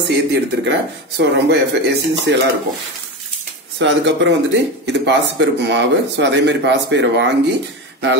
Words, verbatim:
சேர்த்து எடுத்துக்கிறேன். ஸோ ரொம்ப எசென்சியலா இருக்கும். ஸோ அதுக்கப்புறம் வந்துட்டு இது பாசிப்பருப்பு மாவு. ஸோ அதே மாதிரி பாசிப்பயிரை வாங்கி நல்லா